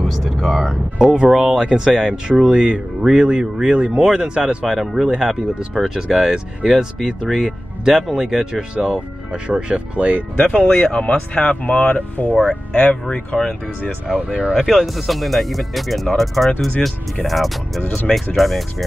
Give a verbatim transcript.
boosted car. Overall, I can say I am truly, really, really more than satisfied. I'm really happy with this purchase, guys. If you have Speed three, definitely get yourself a short shift plate. Definitely a must-have mod for every car enthusiast out there. I feel like this is something that even if you're not a car enthusiast, you can have one, because it just makes the driving experience